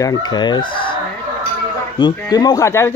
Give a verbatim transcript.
Yang guys, hmm, gue mau kaca